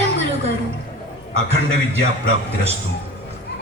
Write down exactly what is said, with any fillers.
గురుగారు. అఖండ విద్యా ప్రాప్తిరస్తు.